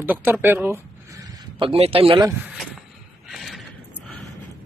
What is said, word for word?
doktor, pero pag may time na lang.